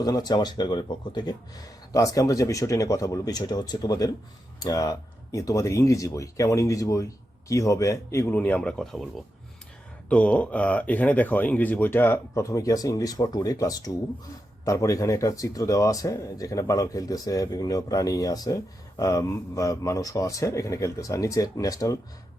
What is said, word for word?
জানাচ্ছি আমার শিকারগড়ের পক্ষ থেকে। তো আজকে আমরা যে বিষয়টা নিয়ে কথা বলবো, বিষয়টা হচ্ছে তোমাদের তোমাদের ইংরেজি বই, কেমন ইংরেজি বই, কি হবে, এগুলো নিয়ে আমরা কথা বলবো। তো এখানে দেখো ইংরেজি বইটা প্রথমে কি আছে, English for today class two. তারপর এখানে একটা চিত্র দেওয়া আছে, যেখানে বানর খেলতেছে, বিভিন্ন প্রাণী আছে, মানুষও আছে এখানে খেলতেছে। আর নিচে ন্যাশনাল